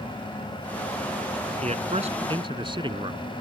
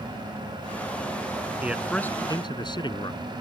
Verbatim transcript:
We at first went to the sitting room,